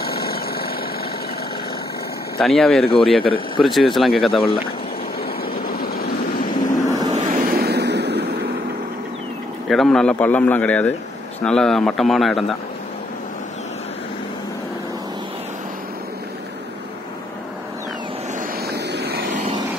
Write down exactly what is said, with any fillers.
தனியாகவே இருக்குது ஒரு ஏக்கர். பிரித்து வச்சுலாம் கேட்க தேவையில்ல. இடம் நல்லா பள்ளம்லாம் கிடையாது, நல்ல மட்டமான இடம் தான்.